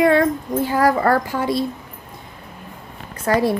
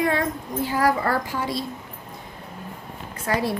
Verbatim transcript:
Here we have our potty. Exciting.